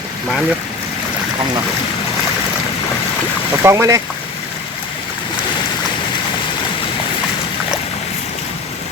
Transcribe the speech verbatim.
มาอยู่กล้องเนาะเอากล้องมาเนี่ย